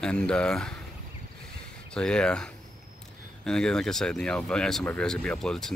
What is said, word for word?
And uh, so yeah, and again, like I said, you know, some of my videos are gonna be uploaded tonight.